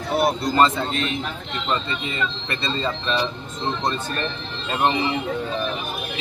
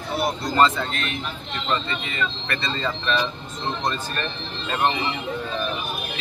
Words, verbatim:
দু মাস আগেই ত্রিপুরা থেকে পেদল যাত্রা শুরু করেছিলেন এবং